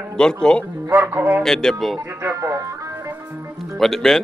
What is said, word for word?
gorko e debbo wadde ɓen